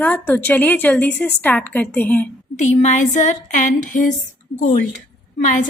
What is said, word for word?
तो चलिए जल्दी से स्टार्ट करते हैं। The माइजर and his gold. माइजर